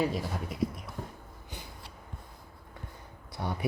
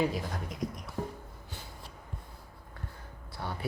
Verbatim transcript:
얘가 답이 되겠네요. 자,